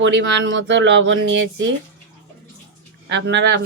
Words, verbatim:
পরিমাণ মতো লবণ নিয়েছি। আপনারা